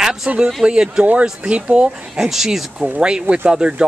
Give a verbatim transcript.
absolutely adores people, and she's great with other dogs.